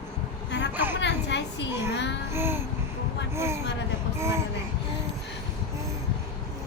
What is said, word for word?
Nakakapunan saya sih, ha. Kuwan ko suara da ko suara da.